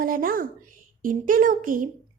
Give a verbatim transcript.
వలన ఇంటిలోకి